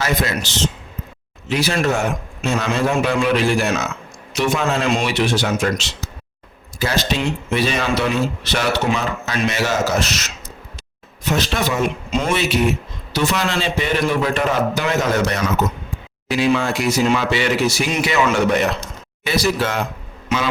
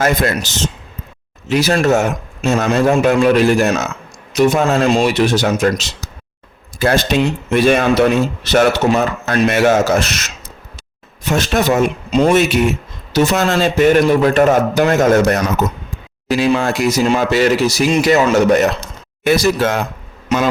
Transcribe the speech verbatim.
Hi friends, రీసెంట్గా నేను Amazon ప్రైమ్లో release అయిన తుఫాన్ అనే movie చూసేసాను friends. Casting Vijay Antony, Sarath Kumar and Megha Akash. First of all మూవీకి తుఫాన్ అనే పేరు ఎందుకు పెట్టారో అర్థమే కాలేదు భయ్య. నాకు సినిమాకి సినిమా పేరుకి సింకే ఉండదు భయ్య. బేసిక్గా మనం